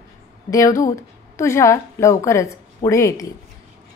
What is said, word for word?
देवदूत तुझ्या लवकरच पुढे येतील.